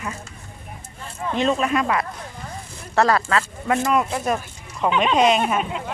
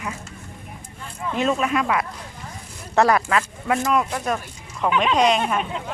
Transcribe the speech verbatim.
ค่ะนี่ลูกละห้าบาทตลาดนัดบ้านนอกก็จะของไม่แพงค่ะ